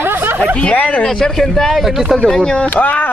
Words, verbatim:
Aquí, bueno, en hacer hentai. Aquí está el yogur. ¡Ah!